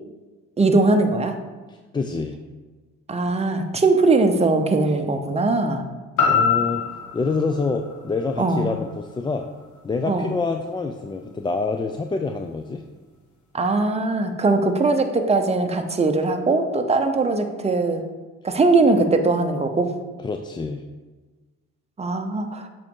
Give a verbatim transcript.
이동하는 거야? 그지? 아, 팀 프리랜서 개념인 거구나. 어, 예를 들어서 내가 같이 일하는 어, 보스가 내가 어. 필요한 상황이 있으면 그때 나를 섭외를 하는 거지. 아, 그럼 그 프로젝트까지는 같이 일을 하고 또 다른 프로젝트가 생기면 그때 또 하는 거고? 그렇지. 아,